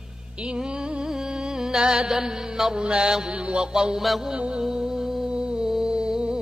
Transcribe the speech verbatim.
إنا دمرناهم وقومهم